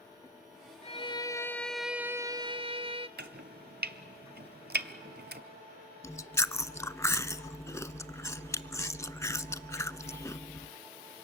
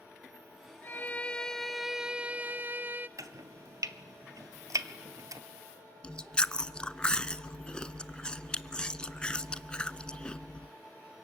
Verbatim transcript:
(no speech)